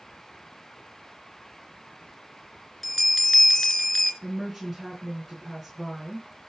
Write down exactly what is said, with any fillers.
The merchant happening to pass by